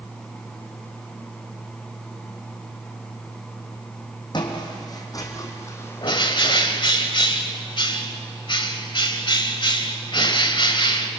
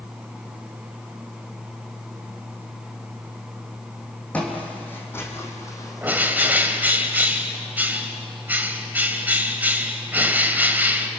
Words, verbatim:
(no speech)